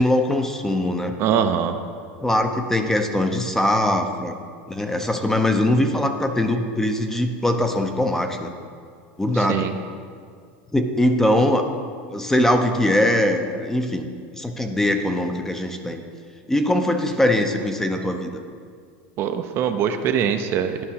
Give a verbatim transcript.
ao consumo, né? Aham. Claro que tem questões de safra, né? Essas coisas, mas eu não vi falar que tá tendo crise de plantação de tomate, né? Por nada. Sim. Então, sei lá o que que é, enfim, essa cadeia econômica que a gente tem. E como foi a tua experiência com isso aí na tua vida? Pô, foi uma boa experiência.